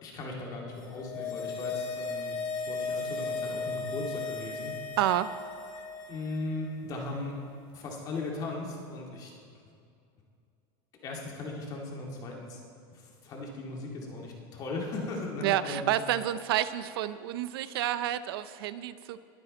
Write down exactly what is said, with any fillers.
Ich kann mich da gar nicht mit rausnehmen, weil ich war jetzt, ähm, vor nicht allzu langer Zeit auf 'nem Geburtstag gewesen. Ah. Hm, da haben fast alle getanzt und ich erstens kann ich nicht tanzen und zweitens fand ich die Musik jetzt auch nicht toll. Ja, war es dann so 'n Zeichen von Unsicherheit, aufs Handy zu